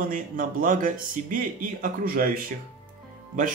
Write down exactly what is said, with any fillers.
на благо себе и окружающих.